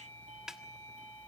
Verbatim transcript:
(no speech)